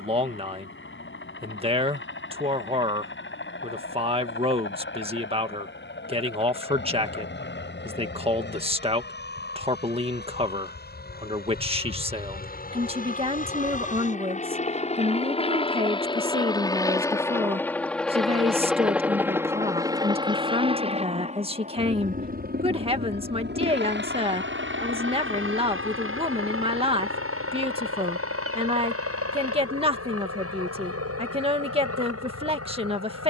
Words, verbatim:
Long Nine, and there, to our horror, were the five rogues busy about her, getting off her jacket, as they called the stout tarpaulin cover under which she sailed. And she began to move onwards, the neighbouring page preceding her as before. Gervaise stood in her path and confronted her as she came. Good heavens, my dear young sir, I was never in love with a woman in my life, beautiful, and I can get nothing of her beauty. I can only get the reflection of a face.